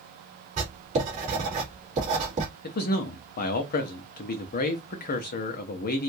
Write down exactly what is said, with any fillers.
It was known by all present to be the brave precursor of a weighty